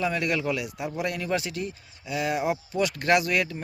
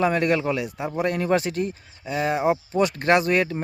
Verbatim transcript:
medical college, তারপরে university of post graduate